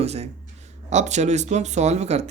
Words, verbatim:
से। अब चलो इसको हम सॉल्व करते हैं।